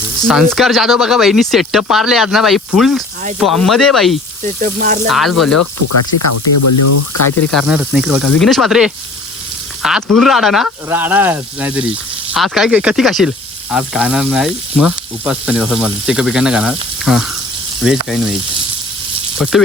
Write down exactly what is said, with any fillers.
संस्कार जाधव बघा बाईनी सेटअप मारले आज ना बाई, फुल फॉर्म मध्ये बाई सेटअप मारले आज. बोललो फुकाटचे कावटे बोललो काहीतरी करणारच नाही. विघ्नेश पात्रे आज फुल राडा ना, राडा नाहीतरी आज काय कधी खाशील? आज खाणार नाही मग उपास पण असं मला चिकन बिकन खाणार. हा व्हेज काही व्हेज फक्त